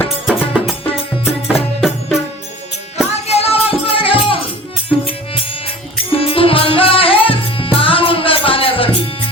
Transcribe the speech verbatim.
(no speech)